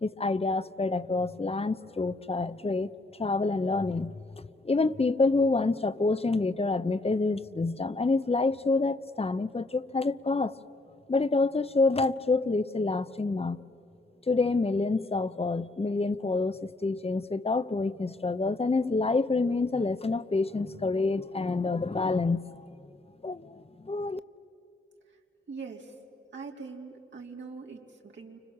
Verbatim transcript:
His ideas spread across lands through tra- trade, travel, and learning. Even people who once opposed him later admitted his wisdom, and his life showed that standing for truth has a cost. But it also showed that truth leaves a lasting mark. Today, millions of uh, million follows his teachings without knowing his struggles, and his life remains a lesson of patience, courage, and uh, the balance. Yes, I think uh, you know it's bring